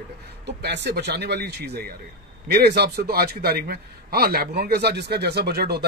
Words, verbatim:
तो पैसे बचाने वाली चीज है यार, मेरे हिसाब से तो आज की तारीख में। हाँ, लेब्रॉन के साथ जिसका जैसा बजट होता है